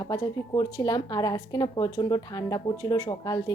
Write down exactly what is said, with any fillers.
চাপাচাপি করছিলাম। আর আজকে না প্রচণ্ড ঠান্ডা পড়ছিল সকাল থেকে।